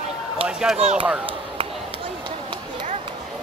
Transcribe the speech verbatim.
Well, he's got to go a little harder.